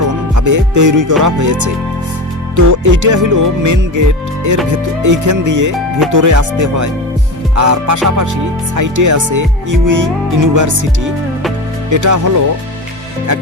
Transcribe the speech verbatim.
ভাবে তৈরি করা হয়েছে। তো এইটা হলো মেন গেট, এর ভেতর এইখান দিয়ে ভেতরে আসতে হয়। আর পাশাপাশি সাইটে আছে ইউই ইউনিভার্সিটি, এটা হলো